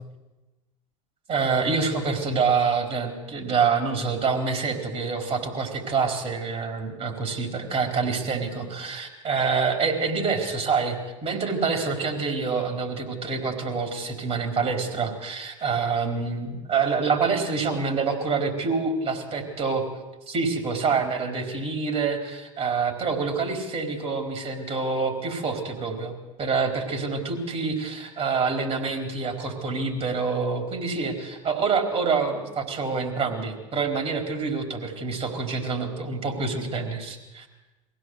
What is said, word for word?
Eh, io ho scoperto da, da- da, non so, da un mesetto che ho fatto qualche classe eh, così per ca- calistenico. Eh, è, è diverso, sai? Mentre in palestra, perché anche io andavo tipo tre quattro volte a settimana in palestra, ehm, eh, la, la palestra diciamo mi andava a curare più l'aspetto fisico, sai, andare a definire, eh, però quello calistenico mi sento più forte proprio, per- perché sono tutti eh, allenamenti a corpo libero, quindi sì, eh, ora, ora faccio entrambi, però in maniera più ridotta perché mi sto concentrando un po' un po' più sul tennis.